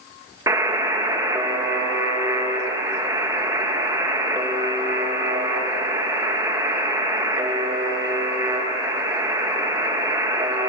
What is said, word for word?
(no speech)